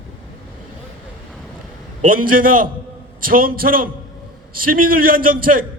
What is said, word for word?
언제나 처음처럼 시민을 위한 정책,